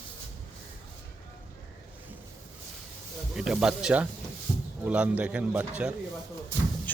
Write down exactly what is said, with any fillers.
এটা বাচ্চা, উলান দেখেন বাচ্চা।